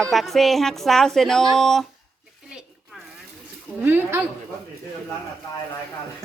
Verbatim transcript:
ปักเซ่ฮักสาวเซโน